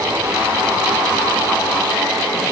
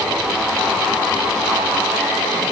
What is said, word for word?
(no speech)